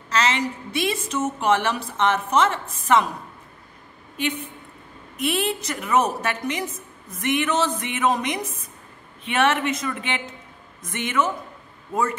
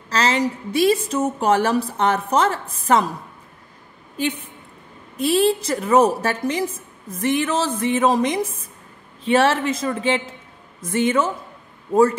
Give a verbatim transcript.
and these two columns are for sum. If each row, that means zero, zero means here we should get zero, voltage